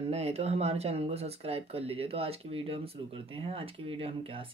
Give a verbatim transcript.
करना है तो हमारे चैनल को सब्सक्राइब कर लीजिए। तो आज की वीडियो हम शुरू करते हैं। आज की वीडियो हम क्या